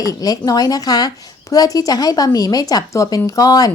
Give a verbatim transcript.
อีกเล็กน้อยนะคะเพื่อที่จะให้บะหมี่ไม่จับตัวเป็นก้อน